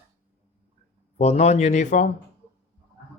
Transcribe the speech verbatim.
For non-uniform